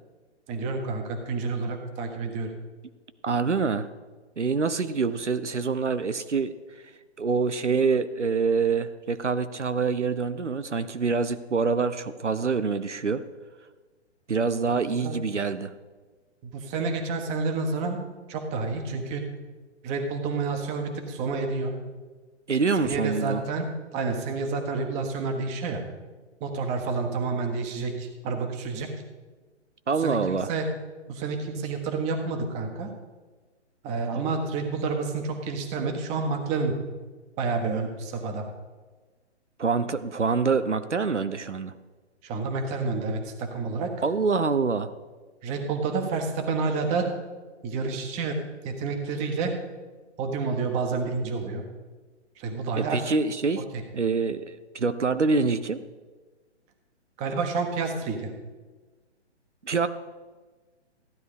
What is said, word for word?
Ediyorum kanka. Güncel olarak takip ediyorum. Harbi mi? E, nasıl gidiyor bu se- sezonlar? Eski o şeye e, rekabetçi havaya geri döndü mü? Sanki birazcık bu aralar çok fazla önüme düşüyor. Biraz daha iyi gibi Kanka geldi. bu sene geçen senelere nazaran çok daha iyi. Çünkü Red Bull dominasyonu bir tık sona eriyor. Eriyor mu Seneye de sonunda? zaten aynen seneye zaten regülasyonlar değişiyor ya. Motorlar falan tamamen değişecek. Araba küçülecek. Bu Allah sene Allah. kimse bu sene kimse yatırım yapmadı kanka. Ee, ama Red Bull arabasını çok geliştiremedi. Şu an McLaren bayağı bir ön safhada. Puan, puanda McLaren mi önde şu anda? Şu anda McLaren önde, evet, takım olarak. Allah Allah. Red Bull'da da Verstappen hala da yarışçı yetenekleriyle podyum alıyor, bazen birinci oluyor. Red Bull E hala peki şey okey. e, pilotlarda birinci kim? Galiba şu an Piastri'ydi. Piat